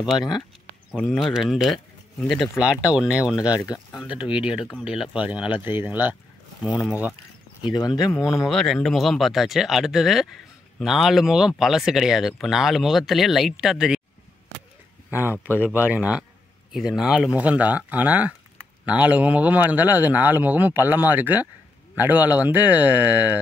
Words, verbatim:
பாருங்கள் ஒன்று ரெண்டு இந்துட்டு ஃப்ளாட்டாக ஒன்றே ஒன்று தான் இருக்குது. வந்துட்டு வீடியோ எடுக்க முடியல பாருங்கள், நல்லா தெரியுதுங்களா? மூணு முகம். இது வந்து மூணு முகம் ரெண்டு முகம் பார்த்தாச்சு. அடுத்தது நாலு முகம் பழசு கிடையாது. இப்போ நாலு முகத்துலேயே லைட்டாக தெரியும். ஆ இப்போ இது பாருங்கன்னா இது நாலு முகம்தான். ஆனால் நாலு முகமாக இருந்தாலும் அது நாலு முகமும் பள்ளமாக இருக்குது. நடுவால் வந்து